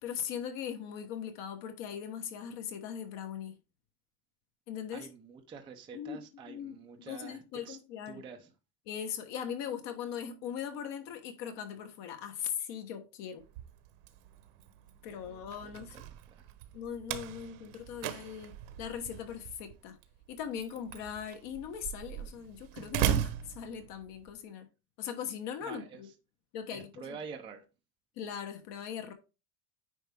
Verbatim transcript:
pero siento que es muy complicado porque hay demasiadas recetas de brownie, Hay ¿entendés? muchas recetas, hay Entonces, muchas ¿cuál confiar? texturas. Eso, y a mí me gusta cuando es húmedo por dentro y crocante por fuera, así yo quiero, pero no, Me no sé, encanta. no, no, no encuentro todavía el- la receta perfecta. Y también comprar, y no me sale, o sea, yo creo que no me sale tan bien cocinar. O sea, cocino No, normal, es, lo que hay es que prueba cocinar. y error. Claro, es prueba y error.